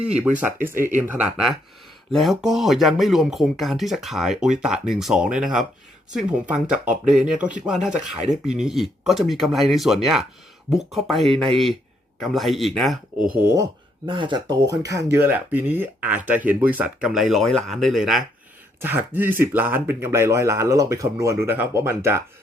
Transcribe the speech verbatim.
ที่บริษัท เอส เอ เอ็ม ถนัดนะแล้วก็ยังไม่รวมโครงการที่จะขายโอริตะหนึ่งสองเนี่ยนะครับซึ่งผมฟังจากออฟเดย์เนี่ยก็คิดว่าน่าจะขายได้ปีนี้อีกก็จะมีกำไรในส่วนเนี้ยบุ๊กเข้าไปในกำไรอีกนะโอ้โหน่าจะโตค่อนข้างเยอะแหละปีนี้อาจจะเห็นบริษัทกำไรร้อยล้านได้เลยนะจากยี่สิบล้านเป็นกำไรร้อยล้านแล้วลองไปคำนวณดูนะครับว่ามันจะ